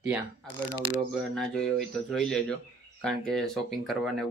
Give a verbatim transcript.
ત્યાં. આગળનો વ્લોગ ના જોયો હોય તો જોઈ લેજો, કારણ કે શોપિંગ કરવાને